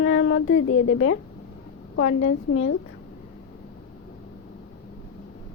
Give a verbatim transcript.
এর মধ্যে দিয়ে দেবে কনডেন্স মিল্ক,